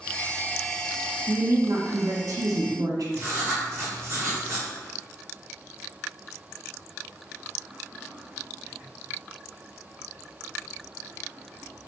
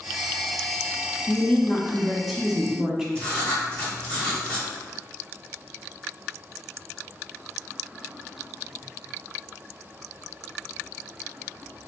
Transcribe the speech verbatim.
You need not convert tears into poetry.